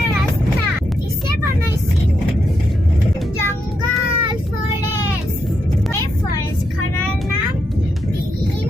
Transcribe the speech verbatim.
জঙ্গল ফরেস্ট। এই ফরেস্টখনৰ নাম পিহিন